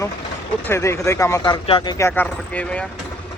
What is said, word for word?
ਉੱਥੇ ਦੇਖਦੇ ਕੰਮ ਕਰ ਜਾ ਕੇ ਕਿਆ ਕਰ ਕਿਵੇਂ ਆ।